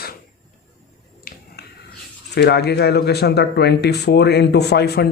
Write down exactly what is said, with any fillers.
फिर आगे का एलोकेशन था twenty four into five hundred